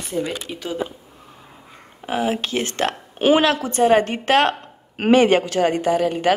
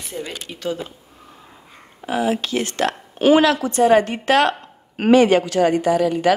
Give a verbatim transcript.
se ve y todo. Aquí está una cucharadita, media cucharadita en realidad,